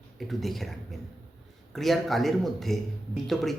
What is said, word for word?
একটু দেখে রাখবেন। ক্রিয়ার কালের মধ্যে বৃত্তপরি